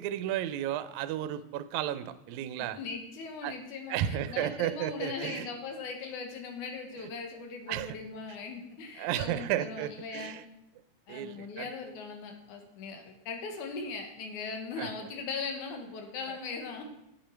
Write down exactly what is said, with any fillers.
இருக்கிறீங்களோ இல்லையோ, அது ஒரு பொற்காலம் தான் இல்லீங்களா? நிச்சயமா, அ நிச்சயமா. என்னால திரும்ப முடியலன்னா எங்க அப்பா சைக்கிள் வச்சுட்டு முன்னாடி வச்சு உட்கார வச்சு கூட்டிட்டு போக முடியுமா? அப்படின்னு தோணும் இல்லையா? அது இல்ல. முடியாத கண் ஒரு காலம் தான். ஃபர்ஸ்ட் நீ கரெக்ட்டா சொன்னீங்க. நீங்க வந்து நான் ஒத்துக்கிட்டாலும் இல்லனாலும் அது பொற்காலமே தான்.